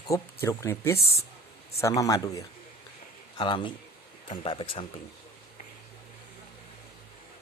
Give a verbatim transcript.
cukup jeruk nipis sama madu ya, alami tanpa efek samping.